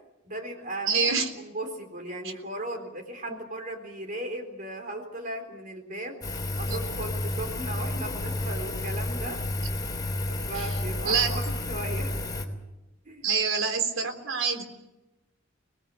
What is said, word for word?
ده بيبقى ايوه. ميشن امبوسيبل، يعني حوارات بيبقى في حد بره بيراقب هل طلعت من الباب هتدخل تشوفنا واحنا بنسهر والكلام ده، فبيبقى لا حوار شوية. ايوه، لا الصراحه عادي.